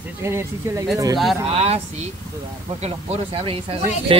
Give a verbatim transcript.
El ejercicio le ayuda. El sudar, ah, sí, sudar. Porque los poros se abren y salen. Sí.